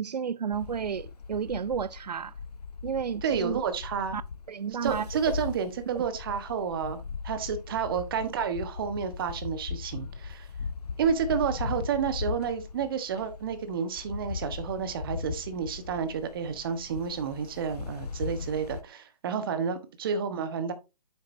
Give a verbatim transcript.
你心里可能会有一点落差，因为对有落差。对，你爸妈这个重点，这个落差后啊，他是他我尴尬于后面发生的事情。因为这个落差后，在那时候那那个时候那个年轻那个小时候那小孩子的心里是当然觉得哎很伤心，为什么会这样啊之类之类的。然后反正最后麻烦到